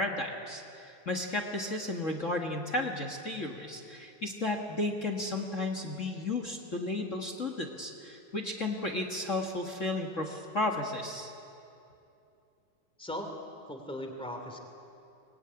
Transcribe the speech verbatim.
paradigms. My skepticism regarding intelligence theories is that they can sometimes be used to label students, which can create self fulfilling prophecies. Self fulfilling prophecy.